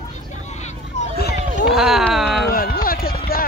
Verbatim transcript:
Wow. Look at that.